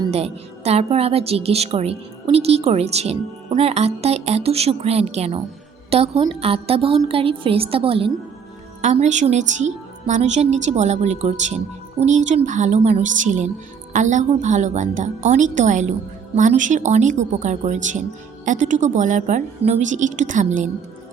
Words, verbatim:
দেয়। তারপর আবার জিজ্ঞেস করে উনি কি করেছেন, ওনার আত্মায় এত সুঘ্রাণ কেন? তখন আত্মা বহনকারী ফেরেশতা বলেন, আমরা শুনেছি মানুষজন নিচে বলা বলি করছেন উনি একজন ভালো মানুষ ছিলেন, আল্লাহর ভালো বান্দা, অনেক দয়ালু, মানুষের অনেক উপকার করেছেন। এতটুকু বলার পর নবীজি একটু থামলেন।